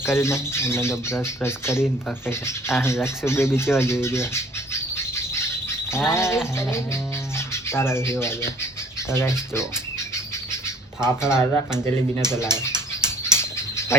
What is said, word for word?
કરી નાખી એટલે તો બ્રશ બ્રશ કરીને પાકે આ રાખશો બેબી કેવા જોઈ રહ્યો તારા સેવા છે તો ગાઈસ જો ફાફડા હતા પણ જલેબી નતો લાવ્યો